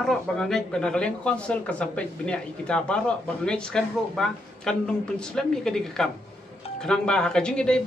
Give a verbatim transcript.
Ro bangangay banagaling konsul kasapay binya ikita baro bangangay skan ro ba kanung penslami kadigakam kanang ba hakajing iday